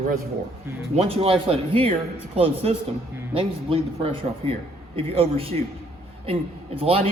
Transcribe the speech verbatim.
reservoir. Mm-hmm. Once you isolate it here, it's a closed system. Mm-hmm. Then you just bleed the pressure off here if you overshoot. And it's a lot easier.